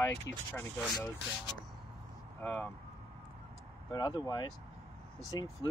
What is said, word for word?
Eye keeps trying to go nose down. Um, but otherwise, this thing flew.